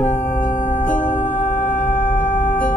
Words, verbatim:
(no speech)